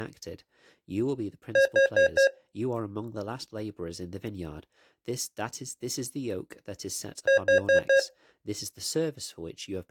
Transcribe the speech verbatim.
acted. You will be the principal players. You are among the last labourers in the vineyard. This that is this is the yoke that is set upon your necks. This is the service for which you have been